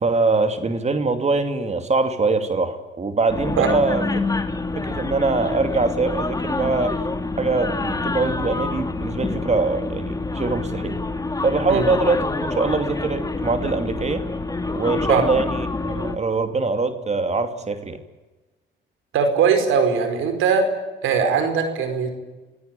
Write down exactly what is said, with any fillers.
فبالنسبة لي الموضوع يعني صعب شوية بصراحة. وبعدين بقى ف- فكرة إن أنا أرجع أسافر أذاكر بقى حاجة تبقى بأماني دي بالنسبة لي فكرة يعني شبه مستحيلة. فبحاول بقى دلوقتي إن شاء الله بذاكر المعادلة الأمريكية، وإن شاء الله اه. يعني ربنا أراد أعرف أسافر يعني. طب كويس قوي، يعني انت آه، عندك يعني